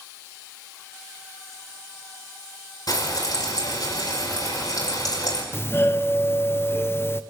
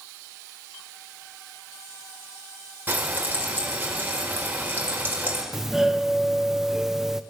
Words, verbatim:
(no speech)